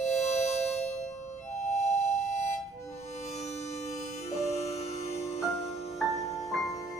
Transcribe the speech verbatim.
(no speech)